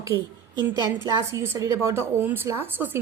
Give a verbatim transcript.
Okay, in tenth class you studied about the Ohm's law. So